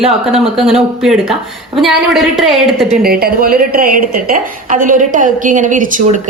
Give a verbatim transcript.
ഒക്കെ നമുക്ക് അങ്ങനെ ഉപ്പിയെടുക്കാം. അപ്പൊ ഞാനിവിടെ ഒരു ട്രേ എടുത്തിട്ടുണ്ട് കേട്ടോ. അതുപോലെ ഒരു ട്രേ എടുത്തിട്ട് അതിലൊരു ടർക്കി ഇങ്ങനെ വിരിച്ചു കൊടുക്കുക.